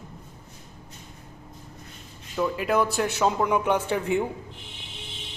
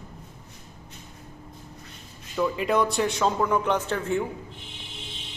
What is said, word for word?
তো এটা হচ্ছে সম্পূর্ণ ক্লাসটার ভিউ।